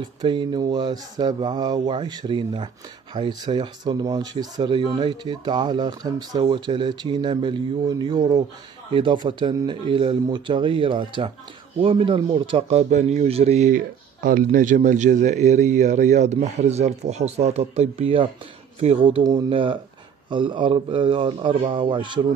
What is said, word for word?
ألفين وسبعة وعشرين، حيث سيحصل مانشستر يونايتد على خمسة وثلاثين مليون يورو إضافة إلى المتغيرات. ومن المرتقب أن يجري النجم الجزائري رياض محرز الفحوصات الطبية في غضون الأربعة وعشرين